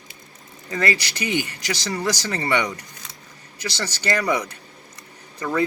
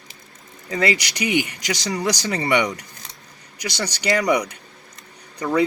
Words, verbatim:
in H T, just in listening mode, just in scan mode. The radio